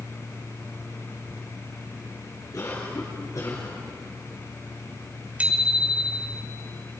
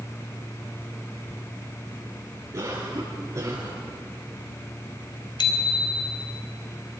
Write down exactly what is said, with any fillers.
(no speech)